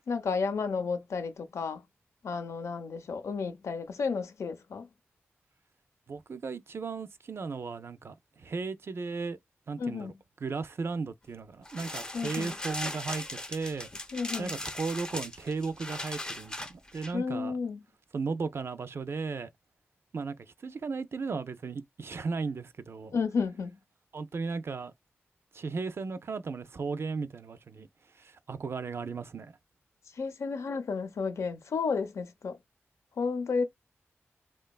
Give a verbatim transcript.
なんか山登ったりとか、あの、なんでしょう、海行ったりとか、そういうの好きですか？僕が一番好きなのは、なんか平地で、なんて言うんだろう、うんうん。グラスランドっていうのかな。なんかうんうん。清掃が生えてて、で、なんかところどころに低木が生えてるみたいな。で、なうんか、ん。うん。そののどかな場所で、まあなんか羊が鳴いてるのは別にいらないんですけど、うんうんうん。本当になんか地平線の彼方まで草原みたいな場所に憧れがありますね。新鮮な花との草原。そうですね。ちょっと、本当に